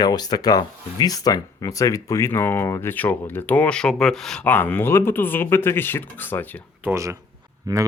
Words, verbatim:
Ось така відстань, ну це відповідно для чого? Для того, щоб... А, могли б тут зробити решітку, кстати, теж. Не